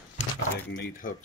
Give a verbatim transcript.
big meat hooks.